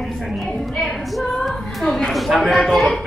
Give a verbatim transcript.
Escúchame de todo.